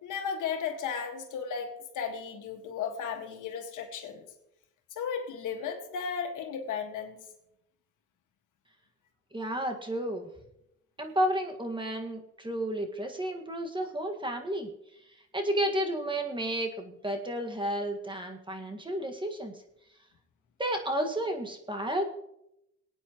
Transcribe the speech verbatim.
never get a chance to like study due to a family restrictions. So it limits their independence. Yeah, true. Empowering women through literacy improves the whole family. Educated women make better health and financial decisions. They also inspire